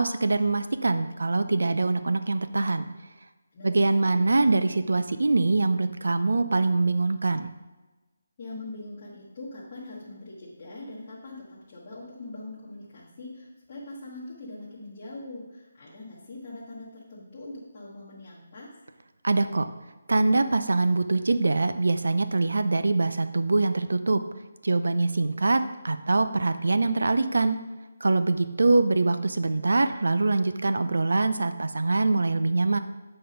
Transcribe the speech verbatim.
sekedar memastikan kalau tidak ada unek-unek yang tertahan. Bagian mana dari situasi ini yang menurut kamu paling membingungkan? Yang membingungkan itu kapan harus memberi jeda dan kapan tetap coba untuk membangun komunikasi supaya pasangan tuh tidak makin menjauh. Ada nggak sih tanda-tanda tertentu untuk tahu momen yang pas? Ada kok. Tanda pasangan butuh jeda biasanya terlihat dari bahasa tubuh yang tertutup, jawabannya singkat, atau perhatian yang teralihkan. Kalau begitu, beri waktu sebentar, lalu lanjutkan obrolan saat pasangan mulai lebih nyaman.